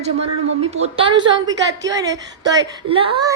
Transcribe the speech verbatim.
જમાનાનો mummy પોતાનું song બી ગાતી હોય ને તો લા